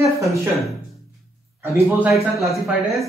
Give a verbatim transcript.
function. Amoebocytes are classified as